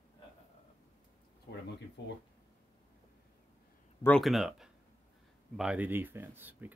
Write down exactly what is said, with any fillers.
uh, that's what I'm looking for, broken up by the defense. Because